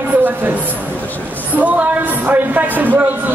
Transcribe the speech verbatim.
Exoweapons. Small arms are in fact the world's